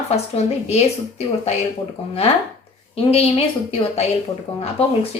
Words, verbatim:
First வந்து இப்படியே சுற்றி ஒரு தையல் போட்டுக்கோங்க, இங்கேயுமே சுற்றி ஒரு தையல் போட்டுக்கோங்க. அப்போ உங்களுக்கு